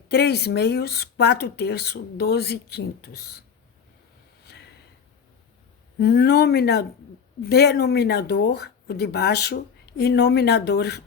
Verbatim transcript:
três meios, quatro terços, doze quintos. Nomina, denominador, o de baixo, e nominador